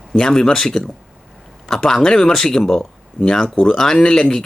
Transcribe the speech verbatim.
ഞാൻ വിമർശിക്കുന്നു. അപ്പോൾ അങ്ങനെ വിമർശിക്കുമ്പോൾ ഞാൻ ഖുർആനിനെ ലംഘിക്കുന്നു.